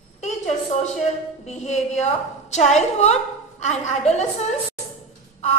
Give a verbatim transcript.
Teacher social behavior, childhood and adolescence